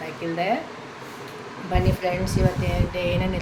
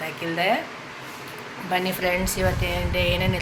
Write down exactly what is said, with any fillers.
ಹಾಕಿಲ್ದೆ. ಬನ್ನಿ ಫ್ರೆಂಡ್ಸ್, ಇವತ್ತು ಏನೇನು